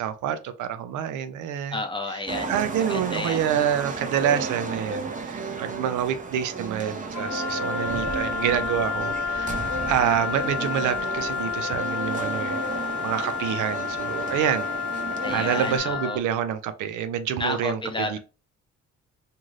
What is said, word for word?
sa kwarto para kumain, ayan. Oo, ayan, Ah, gano'n maganda o 'yan. kaya kadalasan ayan, 'pag mga weekdays naman ta's gusto ko ng me time, ginagawa ko, ah, me medyo malapit kasi dito sa amin yung ano, eh, mga kapihan. So ayan, ah, Ayan, lalabas ako oo. bibili ako ng kape, eh, medyo Ah, mura yung Coffee kape di lot.